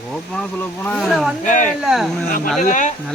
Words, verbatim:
ஓப்பனா சொல்ல போனா